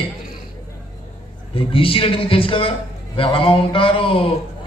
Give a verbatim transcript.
బీసీలు అంటే మీకు తెలుసు కదా, వెలమ ఉంటారు,